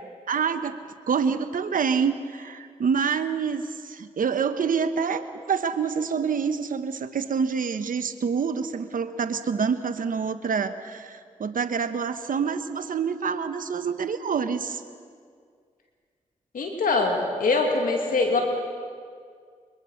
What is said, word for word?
Ai, tá corrido também. Mas eu, eu queria até conversar com você sobre isso, sobre essa questão de, de estudo. Você me falou que estava estudando, fazendo outra, outra graduação, mas você não me falou das suas anteriores. Então, eu comecei logo